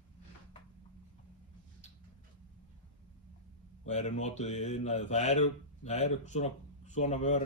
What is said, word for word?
og eru notuð í iðnaði. Það eru, það eru svona, svona vörur